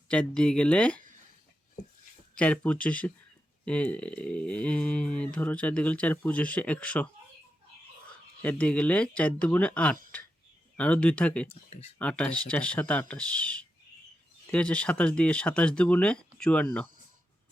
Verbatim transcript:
চার দিয়ে গেলে চার পঁচিশে ধরো চার দিয়ে গেলে চার পঁচিশে একশো, চার দিয়ে গেলে চার দুগুণে আট, আরও দুই থাকে আঠাশ, চার সাত আঠাশ, ঠিক আছে। সাতাশ দিয়ে সাতাশ দুগুণে চুয়ান্ন,